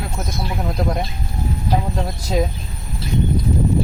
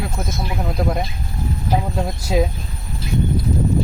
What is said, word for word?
ক্ষতির সম্মুখীন হতে পারে। তার মধ্যে হচ্ছে